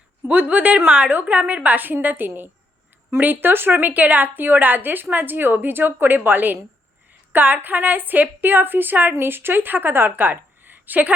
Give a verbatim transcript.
বুদবুদের মারো গ্রামের বাসিন্দা তিনি। মৃত শ্রমিকের আত্মীয় রাজেশ মাঝি অভিযোগ করে বলেন, কারখানায় সেফটি অফিসার নিশ্চয়ই থাকা দরকার। সেখানে